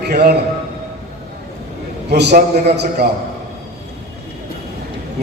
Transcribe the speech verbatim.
खेळाडू प्रोत्साहन देण्याचं काम